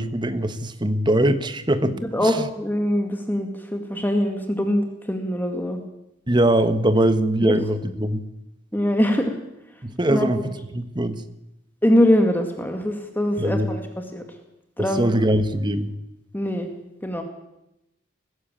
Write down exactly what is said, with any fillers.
mir denken, was ist das für ein Deutsch? Ich würde auch ein bisschen, ich würde wahrscheinlich ein bisschen dumm finden oder so. Ja, und dabei sind wir ja einfach die Dummen. Ja, ja. Er ist aber viel zu klug für uns. Ignorieren wir das mal. Das ist, das ist Ja, erstmal gut. nicht passiert. Das sollte Dann, gar nicht so geben. nee, genau.